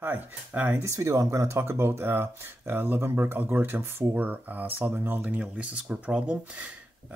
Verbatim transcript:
Hi, uh, in this video I'm going to talk about uh, uh, Levenberg algorithm for uh, solving nonlinear least square problem.